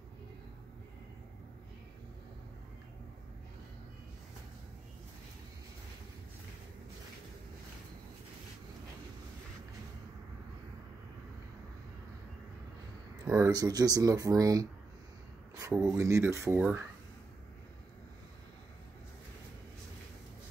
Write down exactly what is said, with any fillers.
All right, so just enough room for what we need it for.